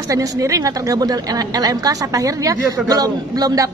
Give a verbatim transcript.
dan sendiri nggak tergabung dengan L M K sampai akhirnya dia, dia belum belum dapat